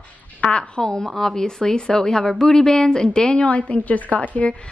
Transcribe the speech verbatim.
at home, obviously. So we have our booty bands, and Daniel, I think, just got here.